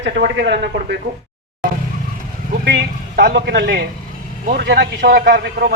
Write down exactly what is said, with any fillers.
ಚಟುವಟಿಕೆಗಳನ್ನು ಕೊಡಬೇಕು. ಗುಬ್ಬಿ ತಾಲೂಕಿನಲ್ಲಿ ಮೂರು ಜನ ಕಿಶೋರ ಕಾರ್ಮಿಕರು